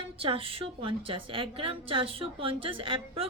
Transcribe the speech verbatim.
চারশো পঞ্চাশ, এক গ্রাম চারশো পঞ্চাশ অ্যাপ্রক্স